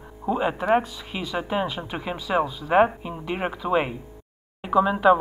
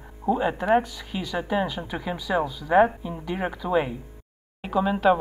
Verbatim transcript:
who attracts his attention to himself that indirect way. Коментував